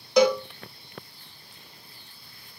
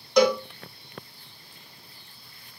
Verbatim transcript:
(no speech)